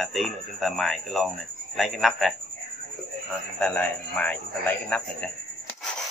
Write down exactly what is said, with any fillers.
tí nữa chúng ta mài cái lon này, lấy cái nắp ra. Đó, chúng ta lại mài, chúng ta lấy cái nắp này ra.